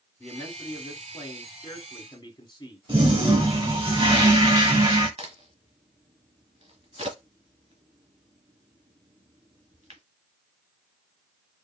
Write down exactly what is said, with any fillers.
The immensity of this plane scarcely can be conceived.